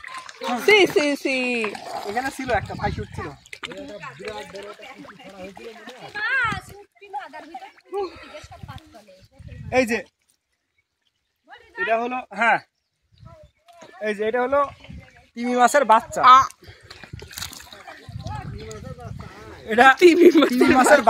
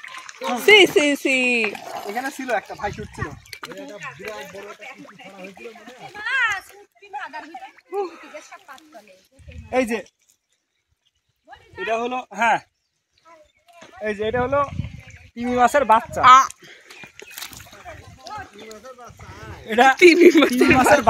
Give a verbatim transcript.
C C C এখানে ছিল একটা ভাই শুট ছিল এটা বিরাট বড় একটা কিছু ছড়া হয়েছিল মনে হয় না সুটটি মাদার ভিতর কুটিকে সব পাস চলে এই যে এটা হলো হ্যাঁ এই যে এটা হলো তিমি মাছের বাচ্চা এটা তিমি মাছের